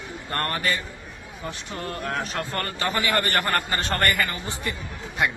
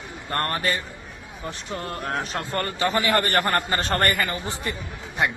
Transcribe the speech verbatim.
তো আমাদের ষষ্ঠ সফল তখনই হবে যখন আপনারা সবাই এখানে উপস্থিত থাকবেন।